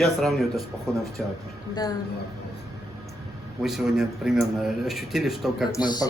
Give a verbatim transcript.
Я сравниваю это с походом в театр. Да. Вы сегодня примерно ощутили, что как мы